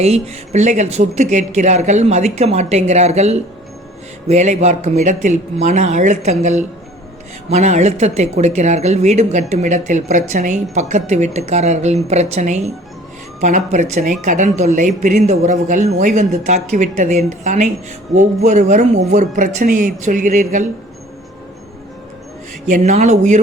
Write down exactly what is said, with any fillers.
பிள்ளைகள் சொத்து கேட்கிறார்கள், மதிக்க மாட்டேங்கிறார்கள். வேலை பார்க்கும் இடத்தில் மன அழுத்தங்கள், மன அழுத்தத்தை கொடுக்கிறார்கள். வீடும் கட்டும் இடத்தில் பிரச்சனை, பக்கத்து வீட்டுக்காரர்களின் பிரச்சனை, பணப்பிரச்சனை, கடன் தொல்லை, பிரிந்த உறவுகள், நோய் வந்து தாக்கிவிட்டது என்று தானே ஒவ்வொருவரும் ஒவ்வொரு பிரச்சனையை சொல்கிறீர்கள். என்னால் உயிர்